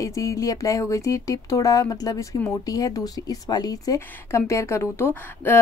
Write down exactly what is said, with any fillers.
Easily apply हो गई थी। टिप थोड़ा मतलब इसकी मोटी है दूसरी इस वाली से कंपेयर करूँ तो।